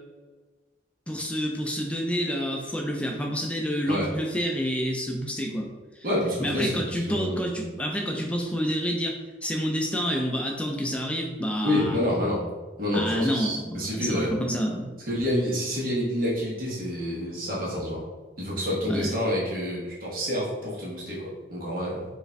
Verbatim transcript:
pour, se, pour se donner la foi de le faire. Enfin, pour se donner l'envie ouais. de le faire et se booster, quoi. Ouais, mais après quand, tu penses, quand tu, après, quand tu penses pour le dire c'est mon destin et on va attendre que ça arrive, bah. Oui, non, non, non. Non, non, ah non, c'est ça va pas comme ça. Parce que lié, si c'est lié à une activité, ça n'a pas de sens. Il faut que ce soit ton ouais. destin et que tu t'en sers pour te booster, quoi. Donc en vrai.